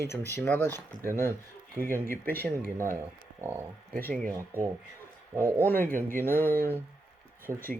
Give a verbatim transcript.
좀 심하다 싶을 때는 그 경기 빼시는 게 나아요. 어, 빼시는 게 낫고 어, 오늘 경기는 솔직히